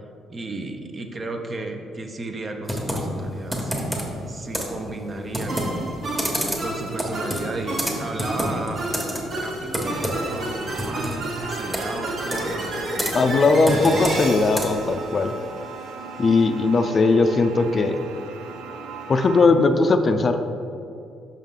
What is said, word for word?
Y, y creo que, que sí iría con su personalidad. Sí, sí combinaría con, con su personalidad y hablaba rápido, hablaba un poco acelerado, tal cual. Y, y no sé, yo siento que, por ejemplo, me puse a pensar,